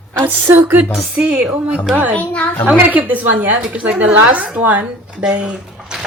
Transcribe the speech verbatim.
Oh, it's so good to see. Oh my god. I'm gonna keep this one, yeah, because like the last one, they